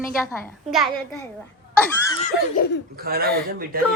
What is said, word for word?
ने क्या खाया? गाजर का हलवा। खाना मुझे मिठाई